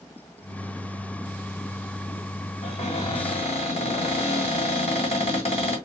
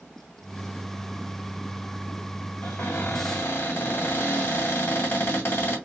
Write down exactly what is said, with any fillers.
(no speech)